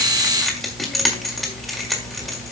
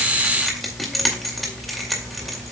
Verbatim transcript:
(no speech)